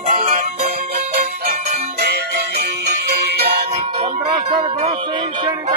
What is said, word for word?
पंद्रह सौ